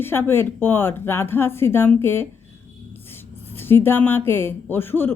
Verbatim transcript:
অভিশাপের পর রাধা শ্রীদামকে শ্রীদামাকে অসুর